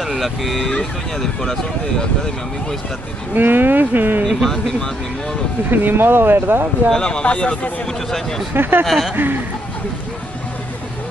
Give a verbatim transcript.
La que es dueña del corazón de acá de mi amigo es Catherine. Mm-hmm. Ni más, ni más, ni modo. Ni modo, ¿verdad? Ya, ya la mamá ya lo tuvo muchos años.